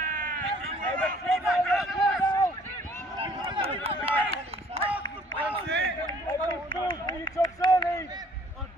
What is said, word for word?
Job early.